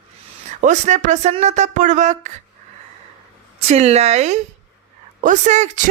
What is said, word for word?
उसने प्रसन्नतापूर्वक चिल्लाई, उसे एक